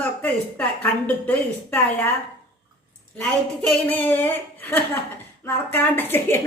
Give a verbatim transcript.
ഒക്കെ ഇഷ്ട കണ്ടിട്ട് ഇഷ്ടമായ ലൈക്ക് ചെയ്യണേ, മറക്കാണ്ട് ചെയ്യണേ.